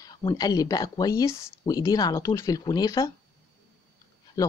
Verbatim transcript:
ونقلب بقى كويس وايدينا على طول في الكنافة